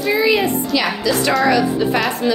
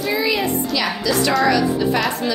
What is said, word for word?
Curious. Yeah, the star of The Fast and the